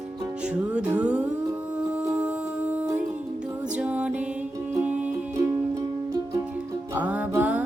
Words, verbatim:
শুধু দুজনে আবার